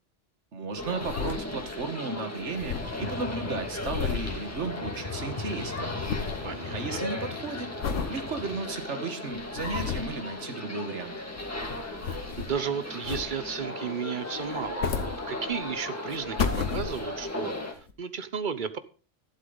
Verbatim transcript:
Можно попробовать платформу на время и понаблюдать, стало ли ребенку учиться интереснее. А если не подходит, легко вернуться к обычным занятиям или найти другой вариант. Даже вот если оценки меняются мало, вот какие еще признаки показывают, что ну, технология